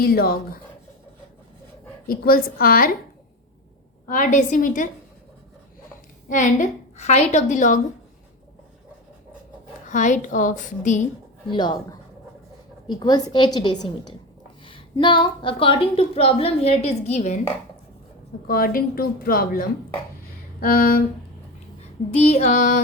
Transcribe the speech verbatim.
log equals r, r decimeter, and height of the log, height of the log equals h decimeter. Now according to problem here it is given, according to problem uh, the uh,